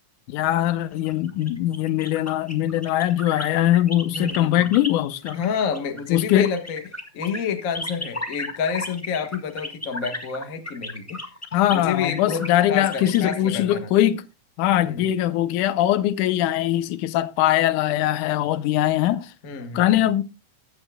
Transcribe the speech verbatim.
यार ये ये मिलेना मिलेनाया जो आया है वो उससे हम्म। कमबैक नहीं हुआ उसका। हाँ, मैं- मुझे भी उसके वही लगता है। यही एक आंसर है। एक गाने सुन के आप ही बताओ कि कमबैक हुआ है कि नहीं। मुझे भी हाँ एक बस बहुत खास डायरेक्ट गा- किसी से खास पूछ लगा लो गाना। कोई। हाँ हम्म। ये हो गया, और भी कई आए हैं इसी के साथ, पायल आया है और भी आए हैं। हम्म। हम्म। कहने अब